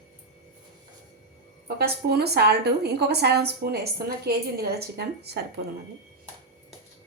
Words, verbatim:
ఒక spoon salt, ఇంకొక సగం స్పూన్ వేస్తున్నా, కేజీ ఉంది కదా చికెన్ సరిపోదు మళ్ళీ.